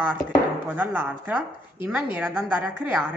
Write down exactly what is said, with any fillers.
parte e un po' dall'altra, in maniera da andare a creare